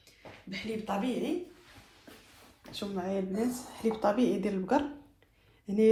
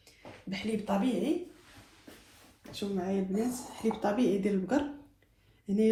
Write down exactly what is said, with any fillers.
بحليب طبيعي. شوفوا معايا البنات، حليب طبيعي ديال البقر. هنا